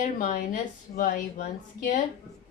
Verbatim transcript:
minus Y one square